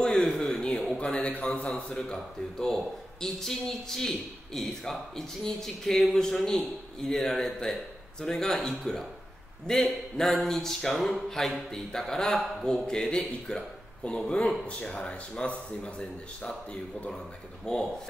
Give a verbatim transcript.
どういうふうにお金で換算するかっていうと、いちにちいいですか、いちにち刑務所に入れられて、それがいくらで何日間入っていたから合計でいくら、この分お支払いします、すいませんでしたっていうことなんだけども、